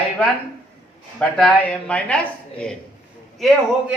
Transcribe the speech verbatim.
I one बटा M minus N, ये हो गया।